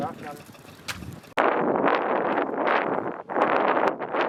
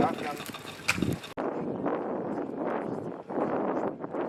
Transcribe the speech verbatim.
Damian.